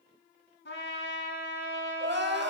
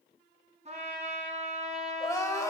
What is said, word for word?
(no speech)